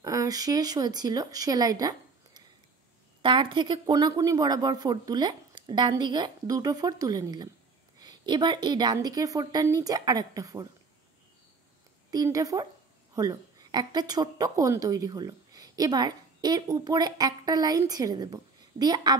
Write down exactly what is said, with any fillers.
শেষ হয়েছিল সেলাইটা তার থেকে কোনাকুনি বরাবর ফোর তুলে ডান দিকে দুটো ফোর তুলে নিলাম। এবার এই ডান দিকের ফোরটার নিচে আর একটা ফোর, তিনটে ফোর হলো, একটা ছোট্ট কোণ তৈরি হলো। এবার এর উপরে একটা লাইন ছেড়ে দেব, দিয়ে